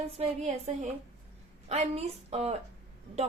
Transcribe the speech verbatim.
में भी ऐसा है, आई मिस